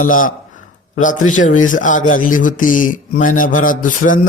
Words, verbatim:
मला रात्रीच्या वेळेस आग लागली होती. महिन्याभरात दुसऱ्यांदा